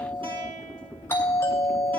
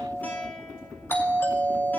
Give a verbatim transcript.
(no speech)